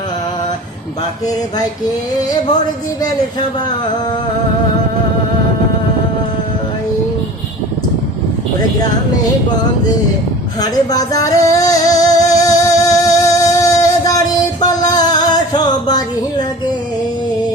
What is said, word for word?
বাকের ভাইকে ভোট দিবেন সবাই। ওরে গ্রামে গঞ্জে হাটে বাজারে দাড়ি পাল্লা সবারই লাগে।